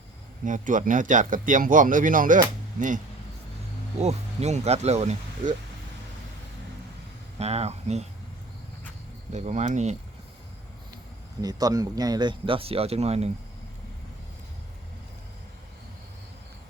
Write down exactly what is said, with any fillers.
แนวจวดแนวจัดกับเตรียมพร้อมเด้อพี่น้องเด้อนี่โอ้ยุ่งกัดแล้วนี่เอออ้าวนี่ได้ประมาณนี้นี่ต้นบุกใหญ่เลยเดี๋ยวสิเอาจักหน่อยหนึ่ง